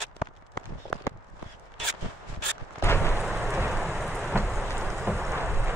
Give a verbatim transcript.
(no speech)